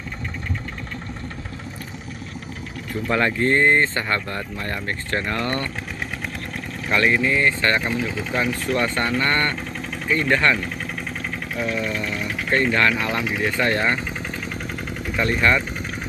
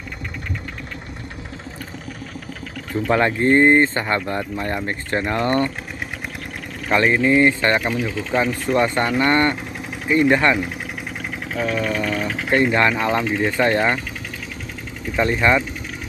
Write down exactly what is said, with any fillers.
Jumpa lagi sahabat Mayamix Channel. Kali ini saya akan menyuguhkan suasana keindahan eh, keindahan alam di desa ya. Kita lihat